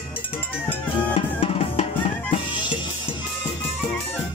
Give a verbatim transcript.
(no speech)